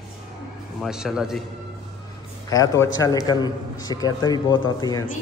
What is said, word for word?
माशाल्लाह जी। है तो अच्छा लेकिन शिकायतें भी बहुत आती हैं।